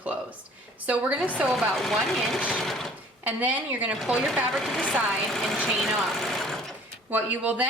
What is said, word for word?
closed. So we're going to sew about one inch, and then you're going to pull your fabric to the side and chain off. What you will then